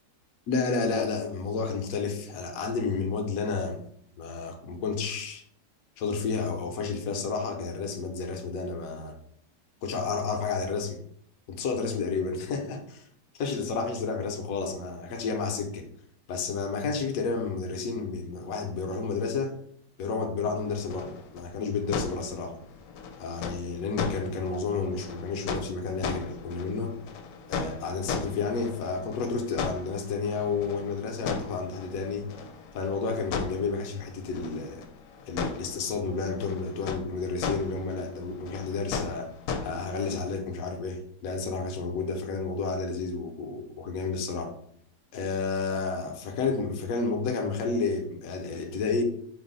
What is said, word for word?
لا لا لا لا، الموضوع كان مختلف. أنا عندي من المواد اللي انا ما ما كنتش شاطر فيها او او فاشل فيها الصراحه، كان الرسم. ماده زي الرسم ده انا ما كنتش اعرف أعرف حاجه عن الرسم. كنت صوت الرسم تقريبا. فاشل الصراحه، مش طالع في الرسم خالص، ما ما كانش جاي معاه سكه. بس ما, ما كانش فيه تقريبا مدرسين بي... واحد بيروح المدرسه، بيروح بيروح عندهم درس لوحده، ما كانوش بيدرسوا بره الصراحه. يعني لان كان كان معظمهم مش ما كانش في نفس المكان اللي احنا كنا منه قاعدين ساكنين فيه يعني. فكنت رحت دروست عند ناس تانية، والمدرسة رحت عند حد تاني. فالموضوع كان كان جميل، ما كانش في حتة ال- ال- الاستصاد والبهاء بتوع بتوع المدرسين اللي هم لا ده ممكن حد دارس ه- هغلس عليك ومش عارف ايه. لا الصراحة ما كانش موجود ده، فكان الموضوع على لذيذ و- و- وكان جميل الصراحة. آه، فكانت فكان الموضوع كان مخلي ابتدائي